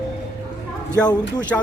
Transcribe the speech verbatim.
ज्या उर्दू